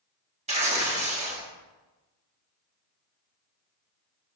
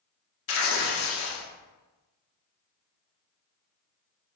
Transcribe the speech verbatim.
(no speech)